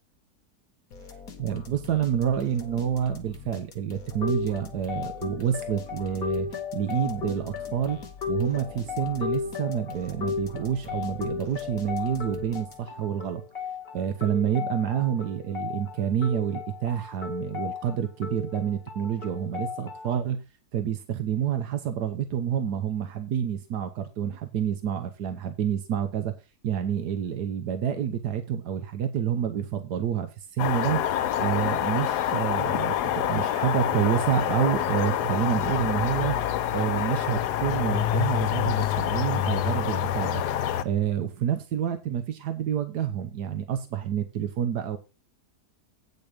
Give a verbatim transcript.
بص انا من رايي ان هو بالفعل التكنولوجيا آه، وصلت ل- لايد الاطفال وهم في سن لسه ما ب- ما بيبقوش او ما بيقدروش يميزوا بين الصح والغلط. آه، فلما يبقى معاهم ال- الامكانيه والاتاحه م- والقدر الكبير ده من التكنولوجيا وهم لسه اطفال، فبيستخدموها على حسب رغبتهم. هم هم حابين يسمعوا كرتون، حابين يسمعوا افلام، حابين يسمعوا كذا. يعني ال- البدائل بتاعتهم او الحاجات اللي هم بيفضلوها في السن ده آه، مش آه، مش حاجة كويسة، أو آه، خلينا نقول إن هي آه، مش هتكون موجهة لغرض التعليم أو غرض الإفادة. آه، وفي نفس الوقت ما فيش حد بيوجههم، يعني أصبح إن التليفون بقى